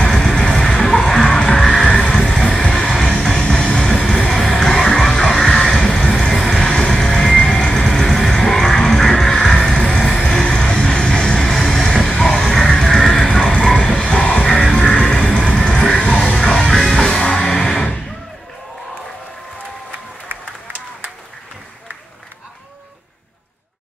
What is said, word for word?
(no speech)